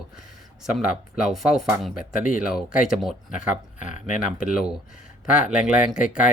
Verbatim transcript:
สำหรับเราเฝ้าฟังแบตเตอรี่เราใกล้จะหมดนะครับแนะนำเป็นโลถ้าแรงๆไกล